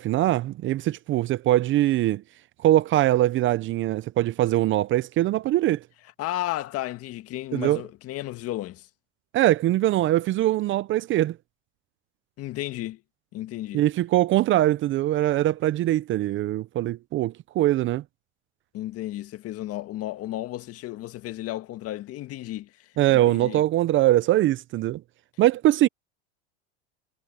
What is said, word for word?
afinar, e aí você, tipo, você pode colocar ela viradinha, você pode fazer o nó pra esquerda e o nó pra direita, Ah, tá, entendi. Que nem, mais entendeu? ou- que nem é nos violões. É, que no violão, aí eu fiz o nó pra esquerda. Entendi, E entendi, aí ficou ao contrário, entendeu? Era, era pra direita ali. Eu falei, pô, que coisa, né? entendi. Você fez o nó, o nó, o nó você chegou, você fez ele ao contrário. Ente- Entendi, É, o nó tá ao entendi. contrário, é só isso, entendeu? Mas, tipo assim,